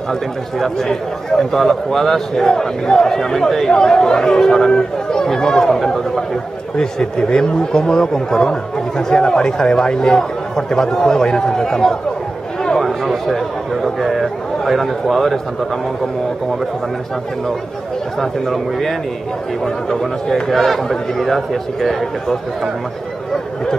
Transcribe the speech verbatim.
Alta intensidad en, en todas las jugadas, eh, también defensivamente y, y bueno, pues ahora mismo pues contentos del partido. Oye, se te ve muy cómodo con Corona, quizás sea la pareja de baile que mejor te va tu juego ahí en el centro del campo. Bueno, no lo sé, yo creo que hay grandes jugadores, tanto Ramón como, como Berzo también están, haciendo, están haciéndolo muy bien y, y bueno, lo bueno es que, que haya competitividad y así que, que todos crezcamos más.